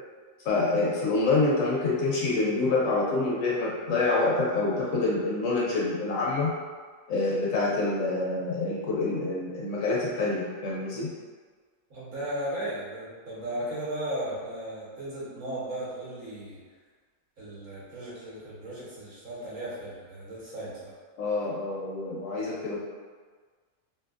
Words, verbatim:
ففي الأونلاين أنت ممكن تمشي بميولك على طول من غير ما تضيع وقتك أو تاخد النولج العامة آه، بتاعت ال- الكو- ال- ال- المجالات التانية. فاهم قصدي؟ طب ده رايق ده. طب ده على كده بقى احنا تنزل نقعد بقى تقول لي البروجكت البروجكتس اللي اشتغلت عليها في الداتا ساينس بقى. اه اه و- وعايزك تبقى